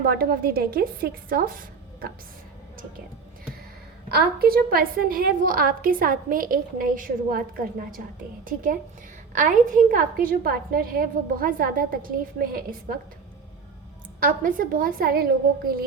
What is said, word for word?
Bottom of the deck is six of cups. ठीक है, आपके जो पर्सन है वो आपके साथ में एक नई शुरुआत करना चाहते हैं। ठीक है, आई थिंक आपके जो पार्टनर है वो बहुत ज़्यादा तकलीफ़ में है इस वक्त। आप में से बहुत सारे लोगों के लिए